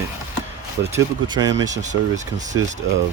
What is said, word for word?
But a typical transmission service consists of